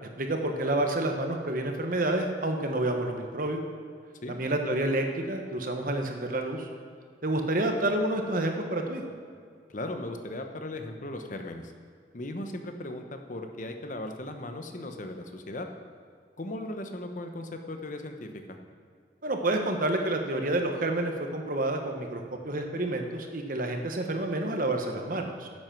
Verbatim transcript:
Explica por qué lavarse las manos previene enfermedades, aunque no veamos los microbios. Sí. También la teoría eléctrica que usamos al encender la luz. ¿Te gustaría adaptar alguno de estos ejemplos para tu hijo? Claro, me gustaría adaptar el ejemplo de los gérmenes. Mi hijo siempre pregunta por qué hay que lavarse las manos si no se ve la suciedad. ¿Cómo lo relaciono con el concepto de teoría científica? Bueno, puedes contarle que la teoría de los gérmenes fue comprobada con microscopios y experimentos y que la gente se enferma menos al lavarse las manos.